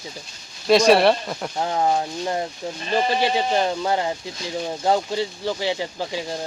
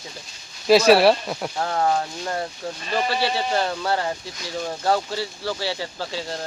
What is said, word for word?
special का लोक येतात मारा तिथले गावकरी लोक येतात बकरे